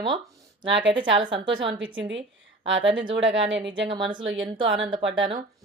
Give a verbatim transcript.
ఏమో నాకైతే చాలా సంతోషం అనిపించింది. ఆ తల్లిని చూడగానే నిజంగా మనసులో ఎంతో ఆనందపడ్డాను.